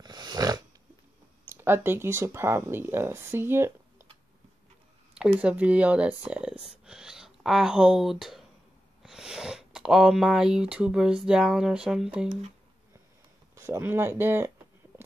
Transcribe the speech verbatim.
I think you should probably uh, see it. It's a video that says, I hold all my YouTubers down or something. Something like that.